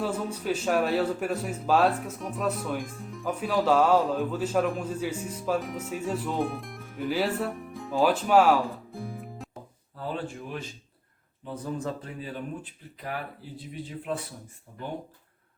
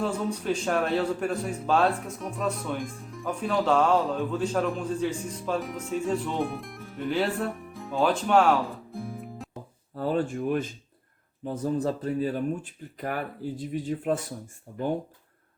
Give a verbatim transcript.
nós vamos fechar aí as operações básicas com frações. Ao final da aula eu vou deixar alguns exercícios para que vocês resolvam, beleza? Uma ótima aula! Na aula de hoje nós vamos aprender a multiplicar e dividir frações, tá bom?